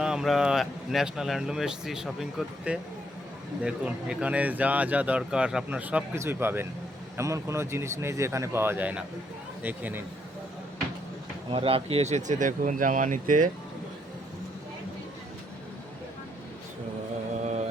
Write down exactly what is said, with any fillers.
আমরা ন্যাশনাল হ্যান্ডলুমে এসেছি শপিং করতে। দেখুন এখানে যা যা দরকার আপনার সব কিছুই পাবেন, এমন কোনো জিনিস নেই যে এখানে পাওয়া যায় না। দেখে নিন, আমার রাখি এসেছে দেখুন জামা নিতে।